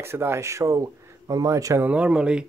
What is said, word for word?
that I show on my channel normally.